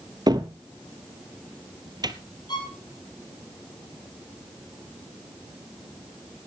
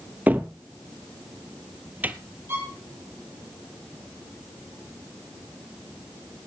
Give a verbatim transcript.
(no speech)